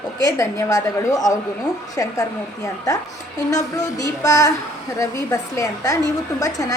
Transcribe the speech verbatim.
Okay, ಧನ್ಯವಾದಗಳು ಅವ್ರಿಗೂ. ಶಂಕರ್ ಮೂರ್ತಿ ಅಂತ. ಇನ್ನೊಬ್ಬರು ದೀಪಾ ರವಿ ಬಸ್ಲೆ ಅಂತ. ನೀವು ತುಂಬ ಚೆನ್ನಾಗಿ